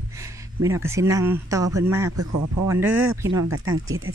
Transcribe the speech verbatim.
พี่น้องก็สินั่งต่อเพิ่นมาเพื่อขอพรเด้อพี่น้องก็ตั้งจิต